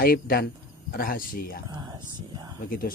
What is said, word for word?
aib dan rahasia. Rahasia. Begitu.